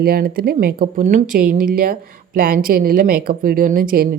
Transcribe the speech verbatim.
കല്യാണത്തിന് മേക്കപ്പ് ഒന്നും ചെയ്യുന്നില്ല, പ്ലാൻ ചെയ്യുന്നില്ല, മേക്കപ്പ് വീഡിയോ ഒന്നും ചെയ്യുന്നില്ല.